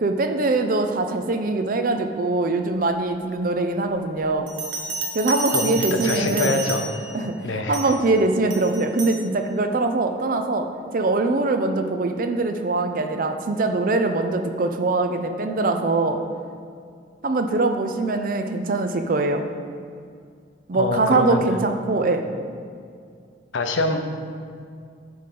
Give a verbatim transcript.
그 밴드도 다 잘생기기도 해가지고 요즘 많이 듣는 노래긴 하거든요. 그래서 한번 기회 되시면 네. 한번 기회 되시면 들어보세요. 근데 진짜 그걸 떠나서 떠나서 제가 얼굴을 먼저 보고 이 밴드를 좋아한 게 아니라 진짜 노래를 먼저 듣고 좋아하게 된 밴드라서 한번 들어보시면은 괜찮으실 거예요. 뭐 어, 가사도 그러면... 괜찮고, 예. 다시 한